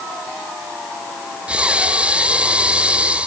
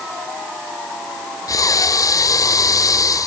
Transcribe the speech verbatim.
(no speech)